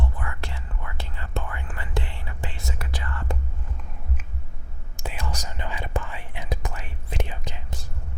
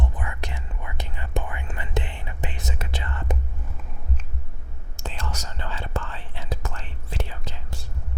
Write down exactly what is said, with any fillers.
working, working a boring, mundane, a basic job. They also know how to buy and play video games.